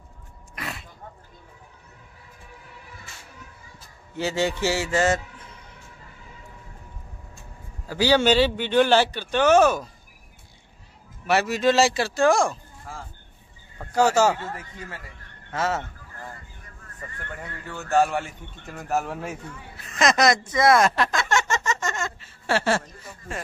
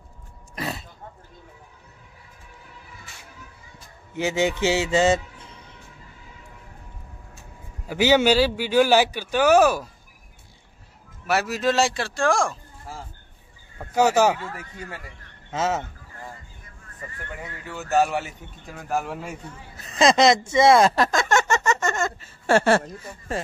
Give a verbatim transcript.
ये देखिए इधर। अभी ये मेरे वीडियो लाइक करते हो भाई? वीडियो लाइक करते हो? हाँ पक्का बताओ। वीडियो देखी है मैंने। हाँ, हाँ। सबसे बढ़िया वीडियो वो दाल वाली थी, किचन में दाल बन रही थी। अच्छा।